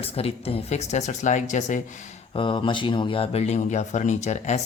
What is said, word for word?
खरीदते हैं, fixed assets like जैसे मशीन हो गया, बिल्डिंग हो गया, फर्नीचर, ऐसे